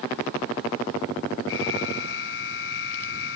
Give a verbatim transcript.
(no speech)